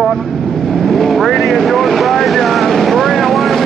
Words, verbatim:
Brady and George Brady, uh, three away.